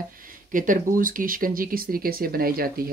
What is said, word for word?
कि तरबूज की शिकंजी किस तरीके से बनाई जाती है।